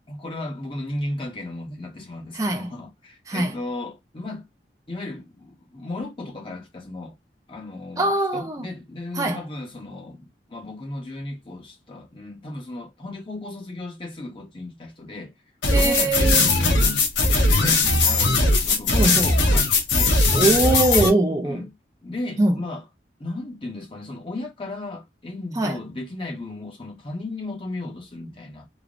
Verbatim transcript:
これは僕の人間関係の問題になってしまうんですけど、はい。えっはい。と、まあ、いわゆるモロッコとかから来たその、ああの人あ、で、で、多はい。分その、まあ、僕のじゅうにこ下、うん、多分その、本当に高校卒業してすぐこっちに来た人で、で、同じくへえ。同じ大学であの仕事がほうほう。あって、おーおーおうん。で、ーおー。うん。まあ、なんていうんですかね、その親から援はい。助できない分をその他人に求めようとするみたいな。